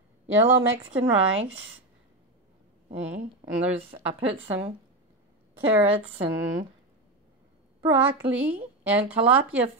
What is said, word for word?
yellow Mexican rice. Okay. And there's, I put some carrots and broccoli and tilapia